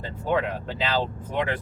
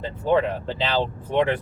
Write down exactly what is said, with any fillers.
than Florida, but now Florida's